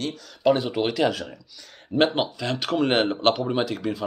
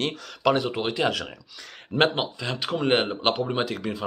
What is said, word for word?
par les autorités algériennes. Maintenant, فهمتكم la problématique بين